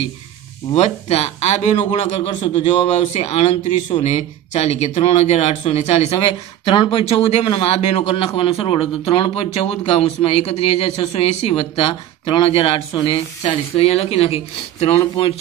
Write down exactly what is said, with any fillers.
વત્તા આ બેનો ગુણાકાર કરશો તો જવાબ આવશે આડત્રીસો ને ચાલીસ કે ત્રણ હજાર આઠસો ને ચાલીસ. હવે ત્રણ પોઈન્ટ ચૌદ એમનામાં આ બેનો કરી નાખવાનો સરવાળો તો ત્રણ પોઈન્ટ ચૌદ કાઉન્સમાં એકત્રીસ હજાર છસો એંસી વત્તા ત્રણ હજાર આઠસો ને ચાલીસ. તો અહીંયા લખી નાખી ત્રણ પોઈન્ટ